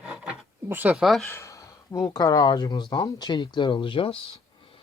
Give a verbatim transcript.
Bu sefer bu kara ağacımızdan çelikler alacağız.